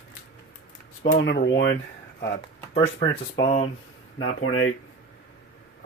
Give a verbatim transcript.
Spawn number one. Uh, first appearance of Spawn, nine point eight.